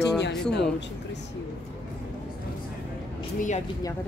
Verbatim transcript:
Тенями, да, очень красиво. Змея, бедняга.